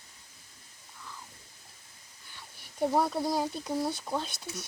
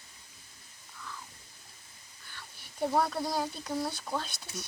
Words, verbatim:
Telefon kadın benim fikrimmiş koştu.